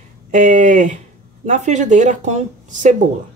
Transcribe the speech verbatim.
é, na frigideira com cebola.